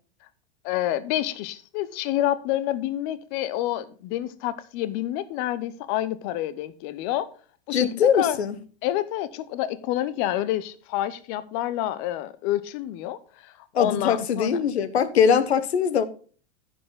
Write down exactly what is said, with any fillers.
Eee, beş kişisiniz. Şehir hatlarına binmek ve o deniz taksiye binmek neredeyse aynı paraya denk geliyor. Bu Ciddi şekilde kar misin? Evet, evet, çok da ekonomik yani öyle ş fahiş fiyatlarla, eee, ölçülmüyor. Adı Ondan taksi sonra deyince. Bak gelen taksiniz de